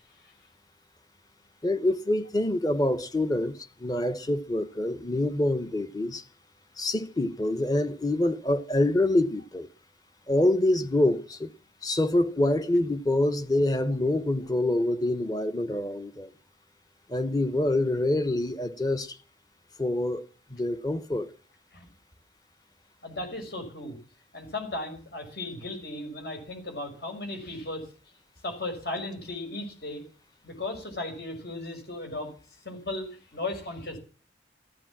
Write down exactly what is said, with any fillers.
And if we think about students, night shift workers, newborn babies, sick people, and even uh, elderly people, all these groups suffer quietly because they have no control over the environment around them, and the world rarely adjusts for their comfort. And that is so true. And sometimes I feel guilty when I think about how many people suffer silently each day because society refuses to adopt simple noise conscious